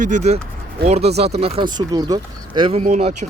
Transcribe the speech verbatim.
dedi. Orada zaten akan su durdu. Evim onu açık